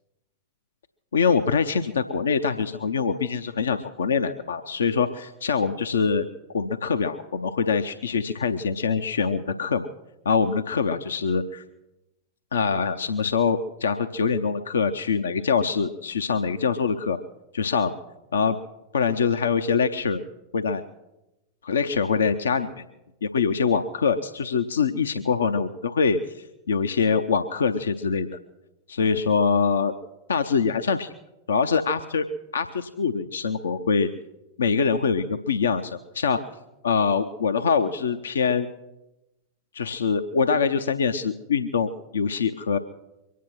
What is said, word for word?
因为我不太清楚在国内的大学生活，因为我毕竟是很小从国内来的嘛，所以说像我们就是我们的课表，我们会在一学期开始前先选我们的课嘛，然后我们的课表就是啊、什么时候，假如说九点钟的课去哪个教室去上哪个教授的课就上，然后不然就是还有一些 lecture 会在 lecture 会在家里面，也会有一些网课，就是自疫情过后呢，我们都会有一些网课这些之类的，所以说大致也还算平衡，主要是 after after school 的生活会每个人会有一个不一样的生活，像呃我的话，我就是偏就是我大概就三件事：运动、游戏和